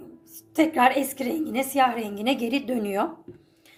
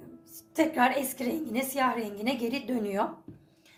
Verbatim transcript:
tekrar eski rengine, siyah rengine geri dönüyor.